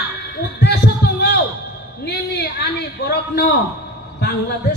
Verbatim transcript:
উদ্দেশ্য তো nini ani borokno Bangladesh